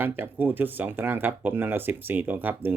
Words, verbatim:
การจับคู่ชุดสองตารางครับผมนำเราสิบสี่ตัวครับหนึ่ง